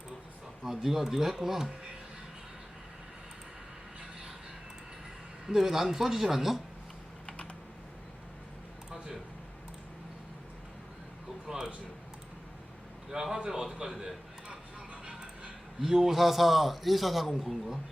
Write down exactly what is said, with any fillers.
아 네가 네가 했구나. 근데 왜 난 써지질 않냐? 화질 고프로 화질. 야 화질 어디까지 돼? 이오사사 일사사공 그건가?